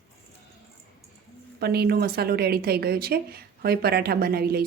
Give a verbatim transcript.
પનીરનો મસાલો રેડી થઈ ગયો છે. હવે પરાઠા બનાવી લઈશું.